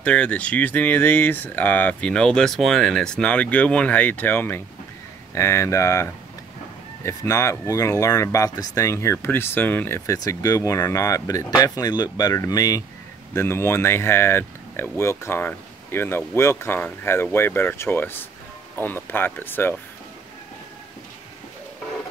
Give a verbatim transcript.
there that's used any of these, uh, if you know this one and it's not a good one, hey, tell me. And uh, if not, we're going to learn about this thing here pretty soon, if it's a good one or not. But it definitely looked better to me than the one they had at Wilcon, even though Wilcon had a way better choice on the pipe itself.